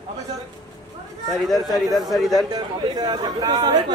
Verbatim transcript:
sir इधर sir इधर sir इधर